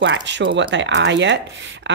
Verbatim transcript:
quite sure what they are yet.